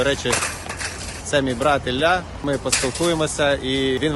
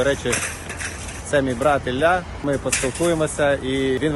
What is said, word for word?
До речі, це мій брат Ілля, ми поспілкуємося і він